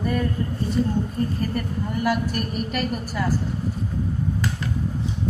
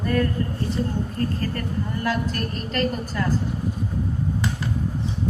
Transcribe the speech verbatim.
এই যে মুখে খেতে ভালো লাগছে, এইটাই হচ্ছে আসল।